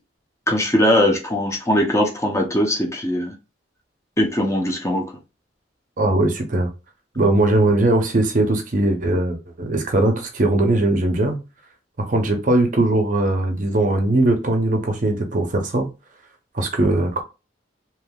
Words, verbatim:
Quand je suis là, je prends je prends les cordes, je prends le matos et puis, heu, et puis on monte jusqu'en haut, quoi. Ah ouais, super. Bah, moi, j'aimerais bien aussi essayer tout ce qui est euh, escalade, tout ce qui est randonnée, j'aime, j'aime bien. Par contre, j'ai pas eu toujours, euh, disons, ni le temps ni l'opportunité pour faire ça. Parce que, euh,